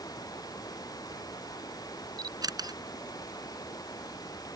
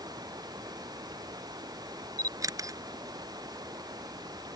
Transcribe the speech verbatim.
(no speech)